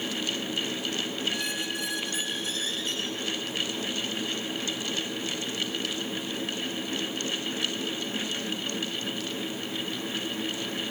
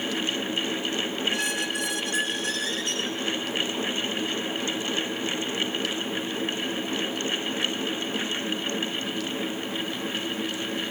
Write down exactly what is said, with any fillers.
(no speech)